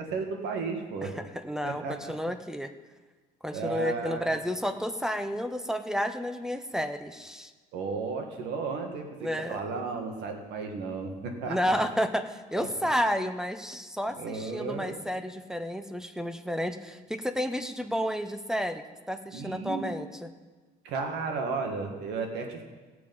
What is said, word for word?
Tá saindo do país, pô. Não, continuo aqui. Continuo aqui no Brasil, só tô saindo, só viajo nas minhas séries. Ó, tirou ontem. Pensei que ia Né? falar, não, não sai do país, não. Não, eu saio, mas só assistindo umas séries diferentes, uns filmes diferentes. O que que você tem visto de bom aí de série que você tá assistindo Ih, atualmente? cara, olha, eu até te